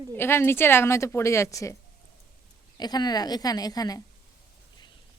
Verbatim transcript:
এখানে নিচে রাখ, নয়তো পড়ে যাচ্ছে। এখানে রাখ, এখানে এখানে